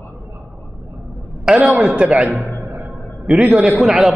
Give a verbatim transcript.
أنا ومن اتبعني يريد أن يكون على